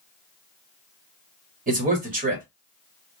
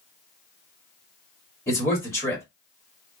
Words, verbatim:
It's worth the trip.